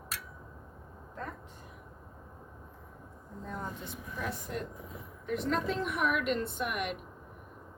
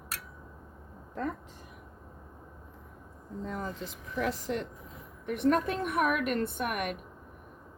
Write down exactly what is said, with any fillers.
that. And now I'll just press it. There's nothing hard inside.